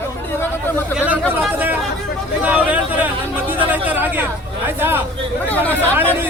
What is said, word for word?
ಹೇಳ್ತಾರೆ ನನ್ನ ಮಧ್ಯದಲ್ಲಿ ಐತಾರೆ ಹಾಗೆ ಆಯ್ತಾ ನಾಳೆ